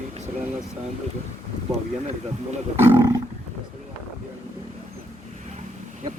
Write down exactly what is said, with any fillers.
सगळ्यांना सांगितलं भाऊ येणार आहेत, मुलाखत